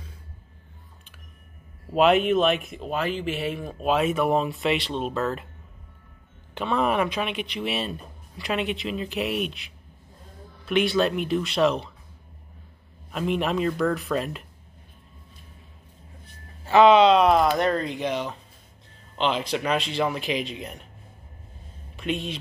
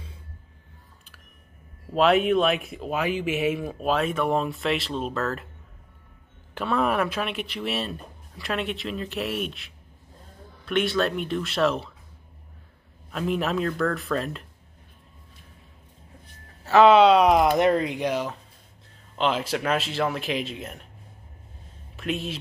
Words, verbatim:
Why you like, why are you behaving, why the long face, little bird? Come on, I'm trying to get you in. I'm trying to get you in your cage. Please let me do so. I mean, I'm your bird friend. Ah, there we go. Oh, except now she's on the cage again. Please